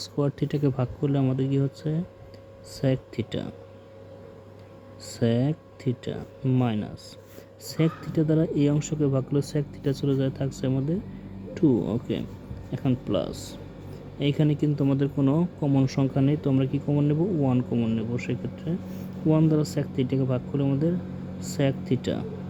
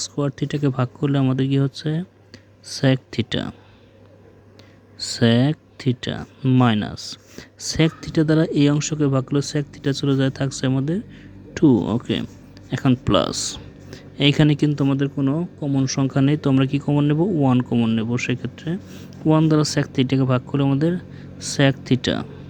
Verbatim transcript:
Square থিটাকে ভাগ করলে আমাদের কি হচ্ছে sec theta, sec theta minus sec theta দ্বারা এই অংশকে ভাগ করলে সেক থিটা চলে যায়, থাকছে আমাদের টু। ওকে, এখন প্লাস এইখানে কিন্তু আমাদের কোনো কমন সংখ্যা নেই, তো আমরা কি কমন নেব, ওয়ান কমন নেব। সেক্ষেত্রে ওয়ান দ্বারা সেক থিটাকে ভাগ করে আমাদের সেক থিটা